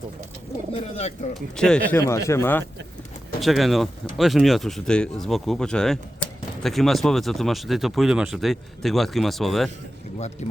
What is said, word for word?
Główny redaktor. Cześć, siema, siema. Czekaj no, weź mi otwórz tutaj z boku, poczekaj. Takie masłowe, co tu masz tutaj, to po ile masz tutaj? Te gładkie masłowe? Gładkie